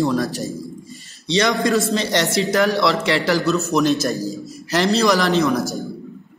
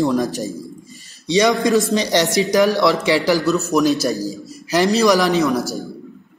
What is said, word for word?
होना चाहिए, या फिर उसमें एसिटल और कैटल ग्रुप होने चाहिए, हेमी वाला नहीं होना चाहिए।